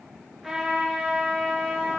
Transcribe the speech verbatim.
(no speech)